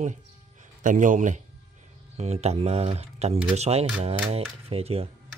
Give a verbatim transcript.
tem nhôm này, trầm trầm nhựa xoáy này, đấy, phê chưa.